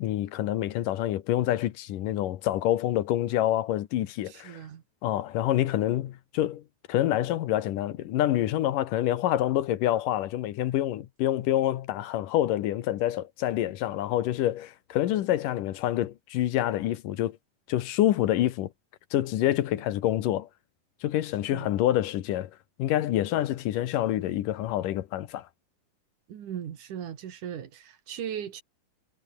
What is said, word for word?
你可能每天早上也不用再去挤那种早高峰的公交啊或者地铁啊，然后你可能就可能男生会比较简单，那女生的话可能连化妆都可以不要化了，就每天不用不用不用打很厚的脸粉在手在脸上，然后就是可能就是在家里面穿个居家的衣服，就就舒服的衣服，就直接就可以开始工作，就可以省去很多的时间，应该也算是提升效率的一个很好的一个办法。嗯，是的，就是去去